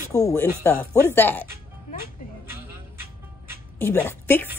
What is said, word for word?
school and stuff. What is that? Nothing. You better fix